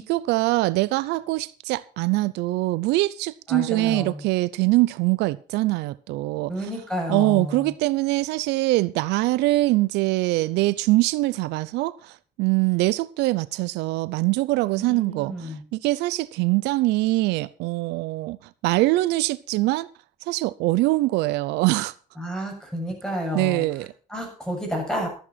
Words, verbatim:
비교가 내가 하고 싶지 않아도 무의식 중에 맞아요. 이렇게 되는 경우가 있잖아요 또. 어 그러기 그러니까요. 때문에 사실 나를 인제 내 중심을 잡아서 음 내 속도에 맞춰서 만족을 하고 사는 거 음. 이게 사실 굉장히 어 말로는 쉽지만 사실 어려운 거예요. 아 그니까요. 네. 아 거기다가